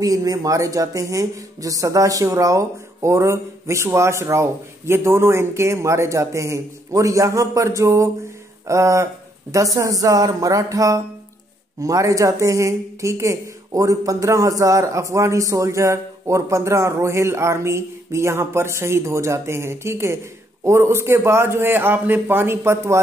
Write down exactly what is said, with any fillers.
भी इनमें मारे जाते हैं, जो सदाशिव राव और विश्वास राव, ये दोनों इनके मारे जाते हैं। और यहाँ पर जो आ, दस हजार मराठा मारे जाते हैं, ठीक है, और पंद्रह हजार अफगानी सोल्जर और पंद्रह रोहिल आर्मी भी यहाँ पर शहीद हो जाते हैं, ठीक है। और उसके बाद जो है आपने पानीपत